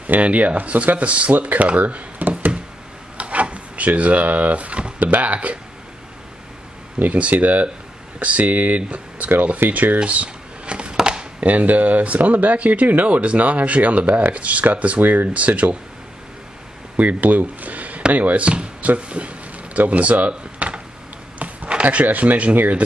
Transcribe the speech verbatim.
And yeah, so it's got the slip cover, which is uh, the back. You can see that. Exceed. It's got all the features. And uh, is it on the back here too? No, it is not actually on the back. It's just got this weird sigil. Weird blue. Anyways, so let's open this up. Actually, I should mention here, this